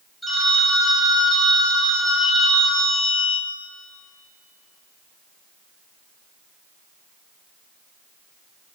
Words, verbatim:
(no speech)